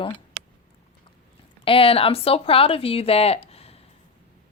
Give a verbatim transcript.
And I'm so proud of you that